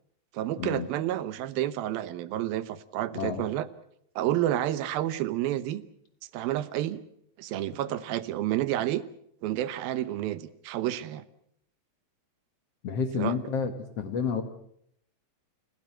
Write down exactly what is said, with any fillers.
فممكن إمم. أتمنى ومش عارف ده ينفع والّا لأ، يعني برضه ده ينفع في القواعد بتاعتنا والّا آه. لأ، أقول له أنا عايز أحوّش الأمنية دي أستعملها في أي بس يعني فترة في حياتي أقوم منادي عليه ويقوم جاي محقق لي الأمنية دي، حوّشها يعني. بحيث إن أنت تستخدمها